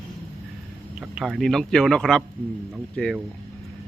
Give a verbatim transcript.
ทักทายนี่น้องเจลนะครับน้องเจล